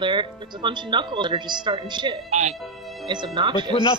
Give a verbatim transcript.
There, there's a bunch of knuckles that are just starting shit. I, it's obnoxious. But we're not